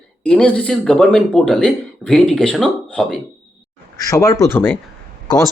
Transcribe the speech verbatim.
এনএসডিসির government পোর্টালে ভেরিফিকেশনও হবে। সবার প্রথমে